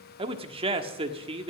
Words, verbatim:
I would suggest that she